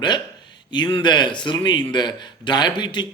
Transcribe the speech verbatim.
இந்த சிறுநீ இந்த டயபெட்டிக்